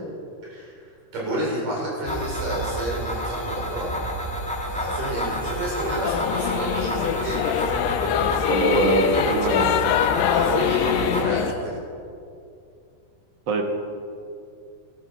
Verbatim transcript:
طب بقول لك ايه، ابعت لك فيلم لسه لسه جاي من صاحب الافكار. فيلم ايه؟ شوف اسمه كده بس شوف ايه. رايق كده. طيب